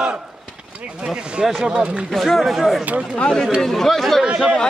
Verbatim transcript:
يا شباب شوي شوي شوي شوي شوي شباب